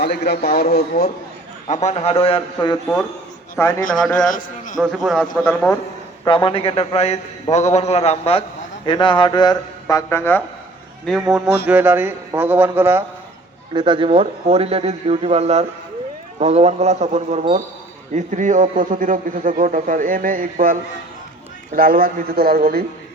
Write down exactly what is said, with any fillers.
Maligram power house মোড়, আমান hardware Saidpur, সাইনিন hardware Nasipur হাসপাতাল মোড়, প্রামাণিক এন্টারপ্রাইজ ভগবানগোলা রামবাগ, হেনা hardware Bagdanga, new Munmun jewellery Bhagwangola Netaji মোড়, পরি লেডিজ বিউটি পার্লার ভগবানগোলা স্বপনগড় মোড়, স্ত্রী ও প্রসূতি রোগ বিশেষজ্ঞ doctor M A Iqbal Lalbagh নিচুতলার গলি।